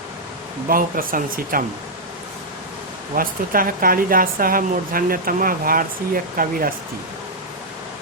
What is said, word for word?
बहुप्रशंसितम्। वस्तुतः कालिदासः मूर्धन्यतमः भारतीयकविरस्ति।